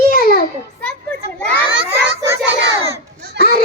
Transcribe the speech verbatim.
सब कुछ अलग, सब कुछ अलग।